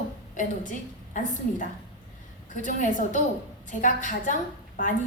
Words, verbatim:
빼놓지 않습니다. 그 중에서도 제가 가장 많이